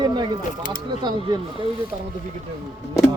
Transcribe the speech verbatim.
না কিন্তু আসলে চান্স দেন না, ওই যে তার মধ্যে উইকেট